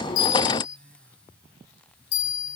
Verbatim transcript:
(no speech)